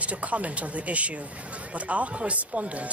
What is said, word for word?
to comment on the issue, but our correspondent